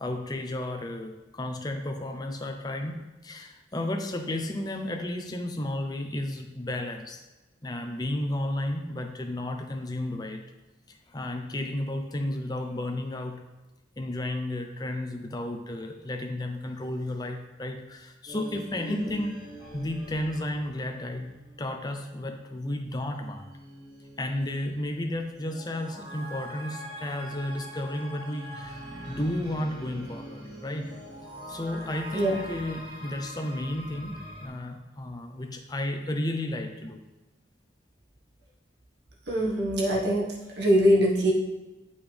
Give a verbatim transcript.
outrage or uh, constant performance are trying. Uh, what's replacing them, at least in small way, is balance. Uh, being online but not consumed by it. Uh, caring about things without burning out. Enjoying uh, trends without uh, letting them control your life, right? So, if anything, the trends, I am glad, I taught us what we don't want. And uh, maybe that's just as important as uh, discovering what we do want going forward, right? So I Yeah. think uh, that's the main thing uh, uh, which I really like to do. Hmm. Yeah, I think it's really the key.